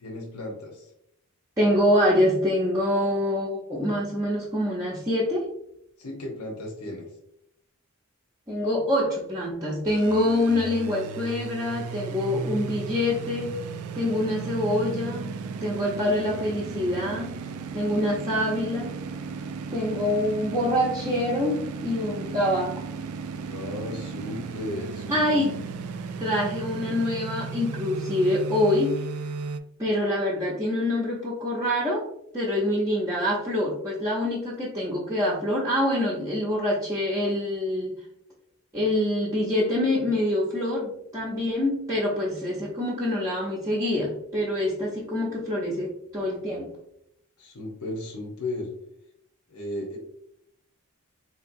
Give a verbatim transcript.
¿Tienes plantas? Tengo varias, tengo más o menos como unas siete. Sí, ¿qué plantas tienes? Tengo ocho plantas. Tengo una lengua de suegra, tengo un billete, tengo una cebolla, tengo el palo de la felicidad, tengo una sábila, tengo un borrachero y un tabaco. Ah, súper, súper. Ay, traje una nueva, inclusive hoy, pero la verdad tiene un nombre un poco raro, pero es muy linda, da flor. Pues la única que tengo que da flor. Ah, bueno, el borrache, el El billete me, me dio flor también, pero pues ese como que no la da muy seguida, pero esta sí como que florece todo el tiempo. Súper, súper. Eh,